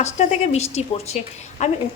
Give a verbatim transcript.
পাঁচটা থেকে বৃষ্টি পড়ছে। আমি